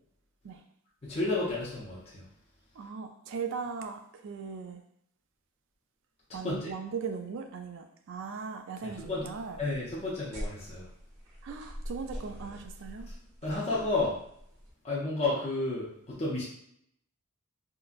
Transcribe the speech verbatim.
네. 젤다밖에 안 했었던 것 같아요. 아, 젤다 그 첫 왕, 번째. 왕국의 농물? 아니면 아, 네, 야생의 첫 번, 숨결. 네, 첫 번째 거만 했어요. 두 번째 건 안 하셨어요? 하다가, 아니, 뭔가 그, 어떤 미션,